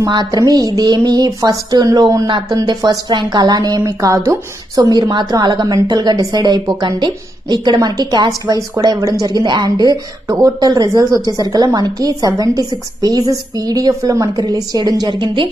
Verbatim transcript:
మాత్రమే, ఇదేమి ఫస్ట్ లో ఉన్న అతనిదే ఫస్ట్ ర్యాంక్ అలానేమి కాదు. సో మీరు మాత్రం అలాగా మెంటల్ గా డిసైడ్ అయిపోకండి. ఇక్కడ మనకి క్యాస్ట్ వైజ్ కూడా ఇవ్వడం జరిగింది. అండ్ టోటల్ రిజల్ట్స్ వచ్చేసరికల్లా మనకి సెవెంటీ సిక్స్ పేజెస్ పీడిఎఫ్ లో మనకి రిలీజ్ చేయడం జరిగింది.